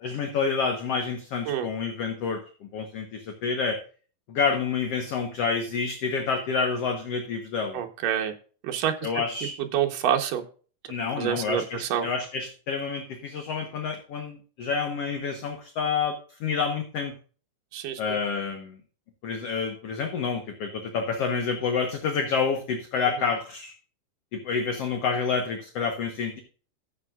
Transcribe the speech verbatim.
as mentalidades mais interessantes para Hum, um inventor, um bom cientista ter é pegar numa invenção que já existe e tentar tirar os lados negativos dela. ok. Mas será que isso Eu é, acho. tipo, tão fácil? Tipo, Não, fazer não, essa eu acho que é, eu adaptação? acho que é extremamente difícil, somente quando, é- quando já é uma invenção que está definida há muito tempo. Sim, sim. Ahm, por, ex- eh, por exemplo, não, tipo, eu estou a tentar pensar num exemplo agora, de certeza que já houve, tipo, se calhar Uhum. carros, tipo, a invenção de um carro elétrico, se calhar foi um cientista,